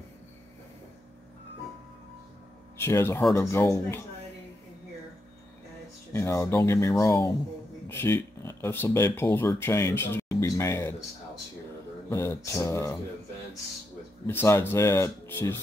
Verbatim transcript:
She has a heart of gold. You know, don't get me wrong. She, if somebody pulls her chain, she's gonna be mad. But uh, besides that, she's